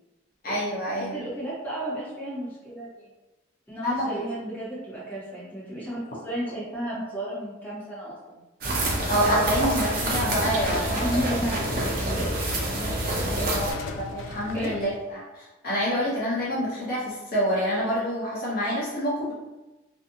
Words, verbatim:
ايوه بس ايوه. الاوتيلات بقى ما بيبقاش فيها المشكله دي، انما لا لا. الشاليهات بجد بتبقى كارثه، انت ما تبقيش عارفه الصوره انت شايفاها متصوره من كام سنه اصلا. هو بعدين المشكلة اتغير الحمد لله. الحمد ايه. لله. انا عايزه اقول لك ان انا دايما بتخدع في الصور، يعني انا برضو حصل معايا نفس الموقف